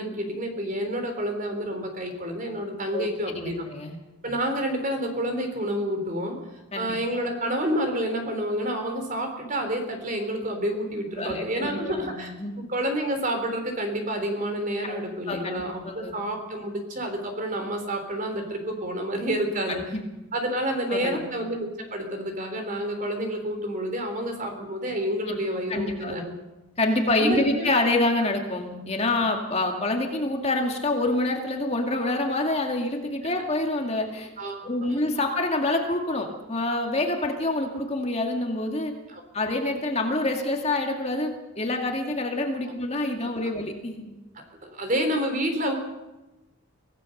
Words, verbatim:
கேட்டீங்கன்னா, இப்ப என்னோட குழந்தை வந்து ரொம்ப கை குழந்தை. என்னோட ஓ! தங்கைக்கும் சரிங்க, அப்படிதான். சரிங்க. இப்ப நாங்க ரெண்டு பேரும் அந்த குழந்தைக்கு உணவு ஊட்டுவோம். அ கண்டிப்பா. எங்களோட கணவன்மார்கள் என்ன பண்ணுவாங்கன்னா, அவங்க சாப்பிட்டுட்டு அதே தட்டுல எங்களுக்கும் அப்படியே ஊட்டி விட்டுருவாங்க. ஏன்னா, குழந்தைங்க சாப்பிடுறதுக்கு கண்டிப்பா அதிகமான நேரம் எடுக்கும் கண்டிப்பா, இல்லைங்களா? அவங்க கண்டிப்பா. சாப்பிட்டு முடிச்சு, அதுக்கப்புறம் நம்ம சாப்பிட்டோம்னா, அந்த ட்ரிப்பு போன மாரியே இருக்காது. கண்டிப்பா. அதனால அந்த நேரத்த வந்து மிச்சப்படுத்துறதுக்காக நாங்க குழந்தைங்களுக்கு ஊட்டும்பொழுதே, அவங்க சாப்பிடும்போதே எங்களுடைய வயிறும் கண்டிப்பா. கண்டிப்பா. அந்த எங்க வீட்லயும் அதேதாங்க நடக்கும். ஏன்னா, ப குழந்தைக்குன்னு ஊட்ட ஆரம்பிச்சுட்டா ஒரு மணி நேரத்துலேருந்து ஒன்றரை மணி நேரமாவது அத இழுத்துக்கிட்டே போயிரும். அந்த ஒரு ஆமா. முழு சாப்பாட நம்மளால குடுக்கணும். அ வேகப்படுத்தியும் அவங்களுக்கு குடுக்க முடியாதுன்னும்போது, அதே நேரத்தில நம்மளும் ரெஸ்ட்லெஸ்ஸா ஆயிடக்கூடாது. எல்லா காரியத்தையும் கடகடன்னு முடிக்கணும்னா, இதுதான் ஒரே வழி. அதே நம்ம வீட்ல